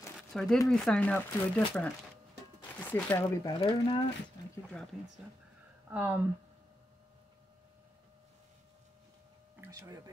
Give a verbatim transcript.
So I did re-sign up to a different, to see if that'll be better or not. I keep dropping stuff. Um, I'll show you a bit.